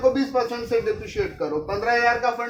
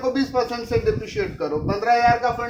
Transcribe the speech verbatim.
को बीस परसेंट से डिप्रिशिएट करो, पंद्रह हजार का फंड